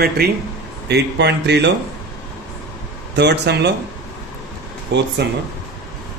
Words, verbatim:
Geometry eight point three లో third sum లో fourth sum